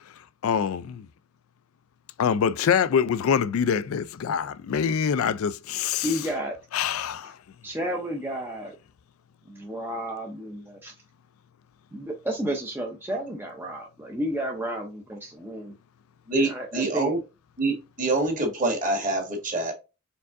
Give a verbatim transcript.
Um, um, but Chadwick was going to be that next guy. Man, I just he got Chadwick got robbed in the. That's the best of the show. Chadwick got robbed. Like he got robbed when he goes to win. The I, the, I only, the the only complaint I have with Chad